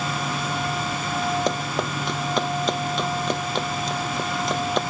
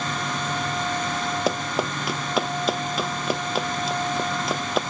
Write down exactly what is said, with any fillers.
(no speech)